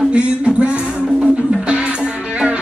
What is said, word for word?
in the ground.